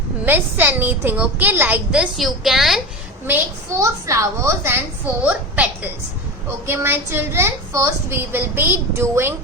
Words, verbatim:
miss anything. Okay, like this you can make four flowers and four petals. Okay my children, first we will be doing